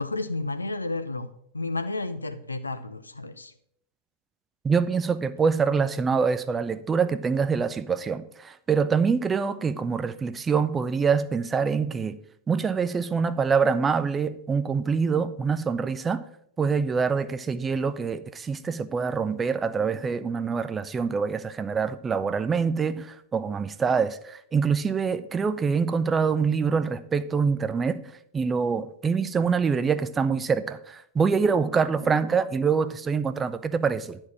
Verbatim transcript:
lo mejor es mi manera de verlo, mi manera de interpretarlo, ¿sabes? Yo pienso que puede estar relacionado a eso, a la lectura que tengas de la situación. Pero también creo que como reflexión podrías pensar en que muchas veces una palabra amable, un cumplido, una sonrisa puede ayudar de que ese hielo que existe se pueda romper a través de una nueva relación que vayas a generar laboralmente o con amistades. Inclusive creo que he encontrado un libro al respecto en internet y lo he visto en una librería que está muy cerca. Voy a ir a buscarlo, Franca, y luego te estoy encontrando. ¿Qué te parece?